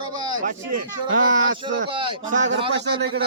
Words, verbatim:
पाचशे हा सागर पाचशे